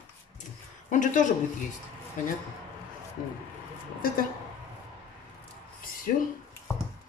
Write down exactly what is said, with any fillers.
Он же тоже будет есть. Понятно? Вот это все